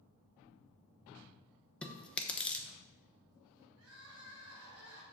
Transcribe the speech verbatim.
(no speech)